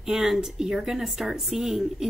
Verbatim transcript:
and you're going to start seeing